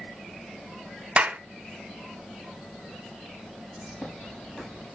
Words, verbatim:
(no speech)